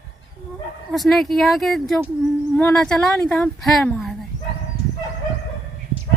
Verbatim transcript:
उसने किया कि जो मोना चला नहीं तो हम फेर मार